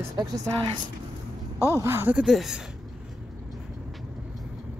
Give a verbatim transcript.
This exercise. Oh wow, look at this.